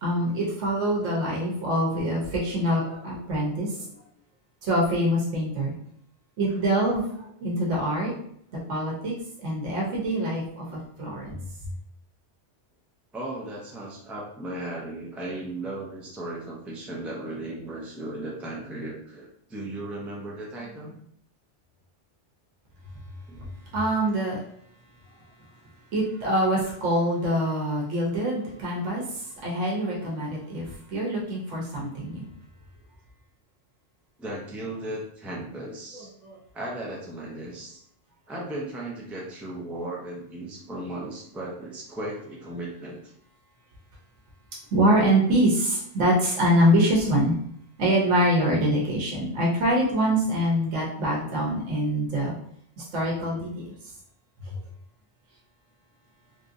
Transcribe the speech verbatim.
Um, it followed the life of a fictional apprentice to a famous painter. It delved into the art, the politics, and the everyday life of a Florence. Oh, that sounds up my alley. I love historical fiction that really immerses you in the time period. Do you remember the title? Um, the it uh, was called the Gilded Canvas. I highly recommend it if you're looking for something new. The Gilded Canvas. Add that to my list. I've been trying to get through War and Peace for months, but it's quite a commitment. War and Peace. That's an ambitious one. I admire your dedication. I tried it once and got back down in the historical details.